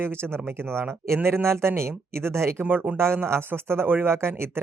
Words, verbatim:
ഉപയോഗിച്ച് നിർമ്മിക്കുന്നതാണ്. എന്നിരുന്നാൽ തന്നെയും ഇത് ധരിക്കുമ്പോൾ ഉണ്ടാകുന്ന അസ്വസ്ഥത ഒഴിവാക്കാൻ ഇത്തരം